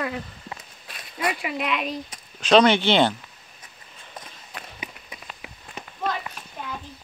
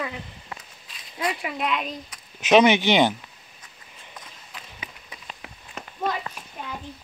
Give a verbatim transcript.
Nurture him, Daddy. Show me again.